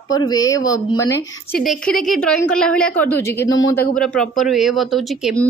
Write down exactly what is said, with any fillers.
proper way माने सी देखी देखी ड्राइंग कला भाया कर दूची कि मुझे पूरा प्रॉपर वे बताऊँ केमी